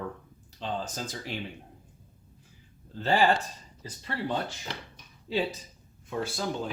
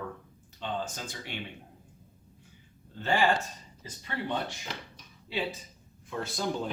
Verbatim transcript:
uh, sensor aiming. That is pretty much it for assembling